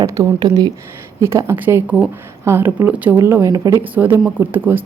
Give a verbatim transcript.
మాట్లాడుతూ ఉంటుంది. ఇక అక్షయ్కు ఆ అరుపులు చెవుల్లో వినపడి సోదమ్మ గుర్తుకు వస్తుంది.